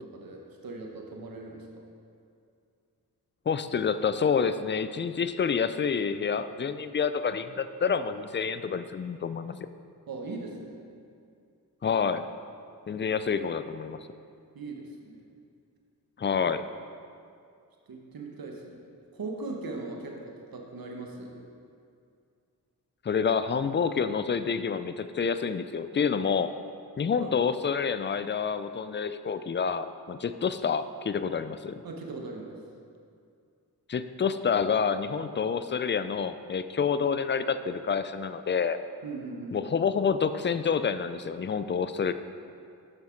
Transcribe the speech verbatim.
一人だと泊まれるんですか？ホステルだったらそうですね。一日一人安い部屋、じゅうにん部屋とかでいいんだったらもうにせんえんとかで済むと思いますよ。あ、いいですね。はい。全然安い方だと思います。いいですね。はい。ちょっと行ってみたいですね。航空券は結構高くなります？それが繁忙期を除いていけばめちゃくちゃ安いんですよ。っていうのも、日本とオーストラリアの間を飛んでる飛行機が、まあジェットスター聞いたことあります？あ、聞いたことあります。ジェットスターが日本とオーストラリアの、えー共同で成り立っている会社なので、うんうんうん。もうほぼほぼ独占状態なんですよ、日本とオーストラリア。